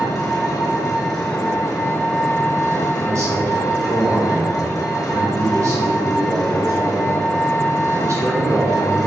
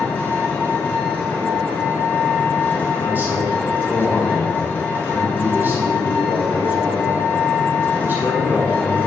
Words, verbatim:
And so for, and we just simply uh, lift that up. Let's break it off.